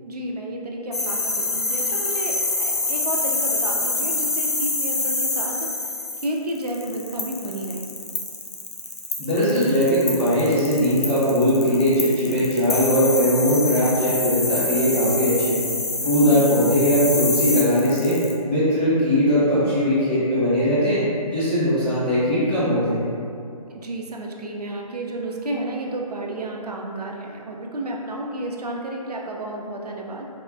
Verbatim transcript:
जी, मैं ये तरीके अपना कर देखूँगी। अच्छा, मुझे ए एक और तरीका बता दीजिए जिससे कीट नियंत्रण के साथ खेत की जैव विविधता भी बनी रहे? दरअसल जैविक उपाय जैसे नीम का फूल, कीड़े चिपचिपे जाल और फेरोमोन ट्रैप जैव विविधता के लिए काफी अच्छे हैं। फूलदार पौधे या तुलसी लगाने से मित्र कीट और पक्षी भी खेत में बने रहते हैं, जिससे नुकसानदेह कीट कम होते हैं। जी, समझ गई मैं। आपके जो नुस्खे हैं ना, ये तो बढ़िया कामगार हैं और बिल्कुल मैं अपनाऊँगी। इस जानकारी के लिए आपका बहुत-बहुत धन्यवाद।